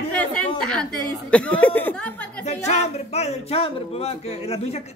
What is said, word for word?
Representante, dice. No, no, porque del chambre, va, del chambre, pues va, que la misa